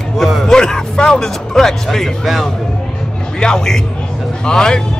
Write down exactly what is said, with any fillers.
Word. What found is black speed. Found it. We out here. All right.